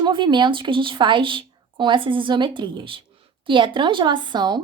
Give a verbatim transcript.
movimentos que a gente faz com essas isometrias, que é translação,